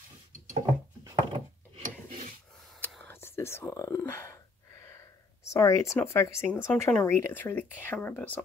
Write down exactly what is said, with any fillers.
What's this one? Sorry, it's not focusing. That's why I'm trying to read it through the camera, but it's not